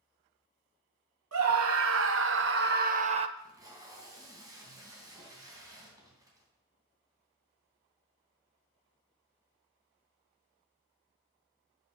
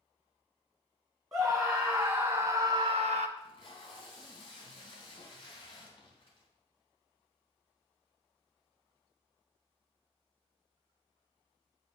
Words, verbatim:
(no speech)